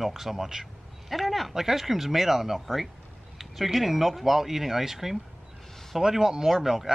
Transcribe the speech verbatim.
milk so much? I don't know. Like ice cream's made out of milk, right? So you're getting milk while eating ice cream. So why do you want more milk